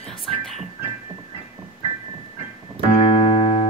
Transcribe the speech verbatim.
Feels like that.